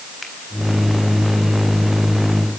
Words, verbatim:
(no speech)